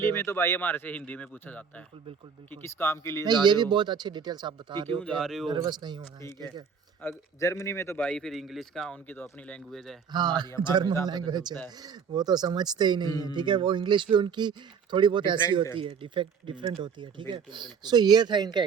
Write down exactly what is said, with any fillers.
दिल्ली में तो भाई हमारे से हिंदी में पूछा जाता है। बिल्कुल बिल्कुल बिल्कुल कि किस काम के लिए नहीं, ये भी बहुत अच्छी डिटेल्स आप बता रहे हो, क्यों जा रहे हो, नर्वस नहीं होना है, ठीक है। जर्मनी में तो भाई फिर इंग्लिश का, उनकी तो अपनी लैंग्वेज है, हाँ, जर्मन लैंग्वेज है, वो तो समझते ही नहीं है, ठीक है। वो इंग्लिश भी उनकी थोड़ी बहुत ऐसी होती है, डिफेक्ट डिफरेंट होती है, ठीक है। सो ये था इनका